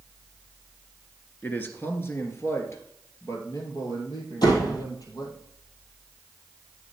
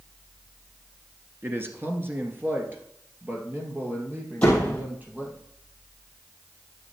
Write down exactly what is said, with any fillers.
It is clumsy in flight, but nimble in leaping from limb to limb.